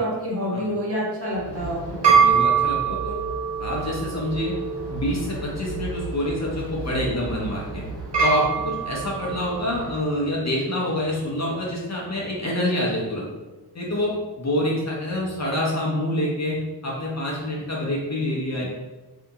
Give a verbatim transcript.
आपकी हॉबी हो या अच्छा लगता हो आपको, अच्छा लगता हो तो आप जैसे समझिए बीस से पच्चीस मिनट उस बोरिंग सब्जेक्ट को पढ़े एकदम मन मार के, तो आपको कुछ ऐसा पढ़ना होगा या देखना होगा या सुनना होगा जिससे आप में एक एनर्जी आ जाए तुरंत। नहीं तो वो बोरिंग सा, सड़ा सा मुँह लेके आपने पाँच मिनट का ब्रेक भी ले लिया है